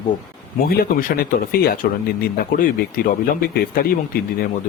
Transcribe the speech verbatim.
মহিলা কমিশনের তরফে এই আচরণের নিন্দা করে ওই ব্যক্তির অবিলম্বে গ্রেফতারি এবং তিন দিনের মধ্যে